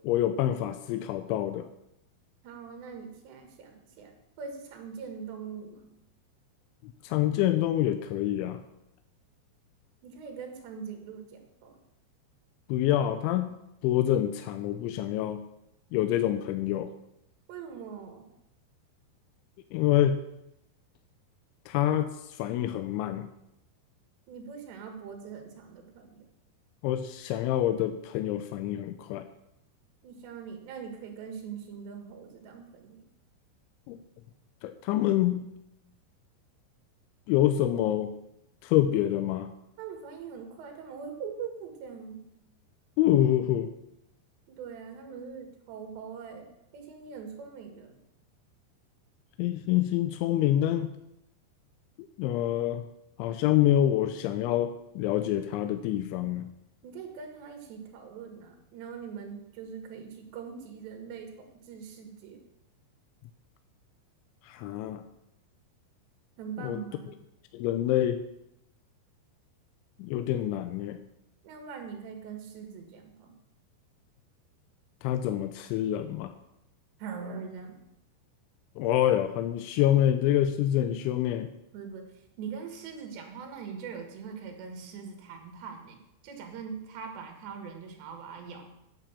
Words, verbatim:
我有办法思考到的。好，那你现在想一下，会是常见的动物吗？常见动物也可以啊。你可以跟长颈鹿讲话。不要，它脖子很长，我不想要有这种朋友，为什么？因为它反应很慢。你不想要脖子很长的朋友？我想要我的朋友反应很快。你想要你，那你可以跟猩猩跟猴子当朋友。他他们有什么特别的吗？他们反应很快，他们会呼呼呼这样。呼呼呼。对啊，他们是猴猴哎，黑猩猩很聪明的。黑猩猩聪明，但呃，好像没有我想要了解它的地方。你可以跟他一起讨论啊，然后你们就是可以一起攻击人类，统治世界。哈，很棒吧？我对人类有点难呢。那不然你可以跟狮子讲话。它怎么吃人嘛？这样。哦哟，很凶哎，这个狮子很凶哎。不是不是，你跟狮子讲话，那你就有机会可以跟狮子谈判呢。就假设它本来看到人就想要把它咬，